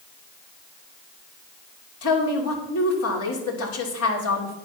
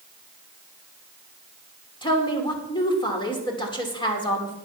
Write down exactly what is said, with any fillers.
Tell me what new follies the Duchess has on